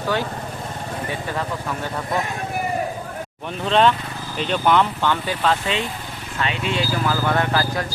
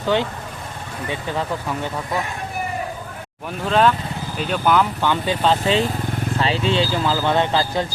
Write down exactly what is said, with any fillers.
তোই দেখতে থাকো, সঙ্গে থাকো বন্ধুরা। এই যে পাম্প, পাম্পের পাশেই সাইডেই এই যে মাল বাঁধার কাজ চলছে।